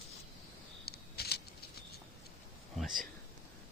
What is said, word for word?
Ось.